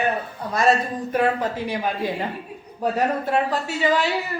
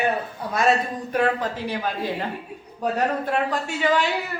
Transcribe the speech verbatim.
અમારા જો ઉત્તરાયણ પતિને મારી એના બધાનું ઉત્તરાયણ પતિ જવાય